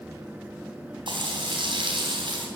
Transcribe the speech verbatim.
(no speech)